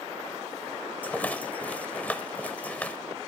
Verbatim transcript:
(no speech)